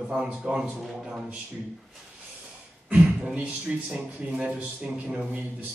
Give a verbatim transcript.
The van's gone to walk down the street. And these streets ain't clean, they're just stinking of weed.